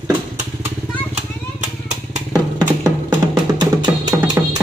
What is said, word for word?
(no speech)